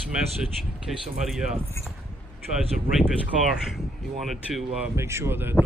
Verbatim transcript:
message in case somebody uh, tries to rape his car. He wanted to uh, make sure that